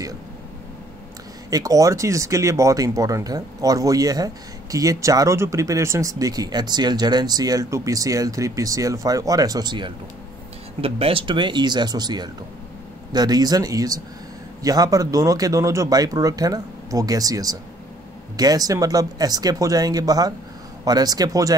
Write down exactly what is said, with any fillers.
एक और चीज़ इसके लिए बहुत इंपॉर्टेंट है और वो ये है कि ये चारों जो प्रिपरेशंस देखी H C L, Z N C L two, P C L three, P C L five और S O C L two, the best way is S O C L two. The reason is यहाँ पर दोनों के दोनों जो by product है ना वो गैसियस है। गैस से मतलब एस्केप हो जाएंगे बाहर और एस्केप हो जाए